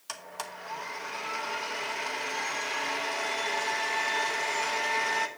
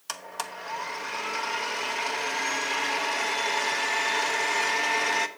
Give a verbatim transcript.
(no speech)